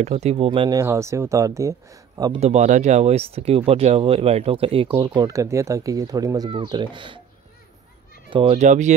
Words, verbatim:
होती वो मैंने हाथ से उतार दिए। अब दोबारा जो है वो इसके ऊपर जो है वो वाइटो का एक और कोट कर दिया ताकि ये थोड़ी मजबूत रहे। तो जब ये